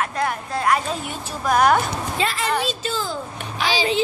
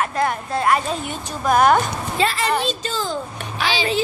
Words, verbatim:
The, the other YouTuber. Yeah, and uh, me too. I'm a